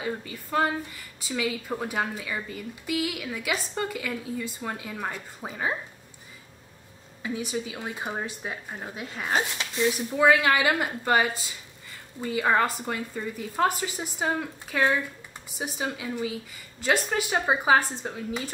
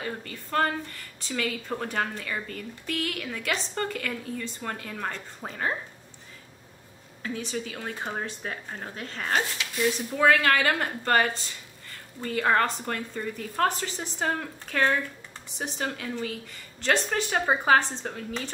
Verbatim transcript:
it would be fun to maybe put one down in the Airbnb in the guest book and use one in my planner. And these are the only colors that I know they have. Here's a boring item, but we are also going through the foster system care system, and we just finished up our classes, but we need to